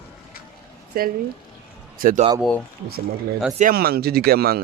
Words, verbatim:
C'est lui. C'est toi, bon. C'est moi qui l'ai. Ancien manque, tu dis que manque.